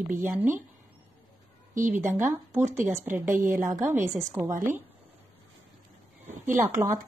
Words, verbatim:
బియ్యాన్ని ఈ విధంగా పూర్తిగా స్ప్రెడ్ అయ్యేలాగా వేసేసుకోవాలి. ఇలా క్లాత్